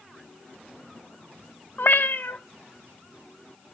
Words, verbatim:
(no speech)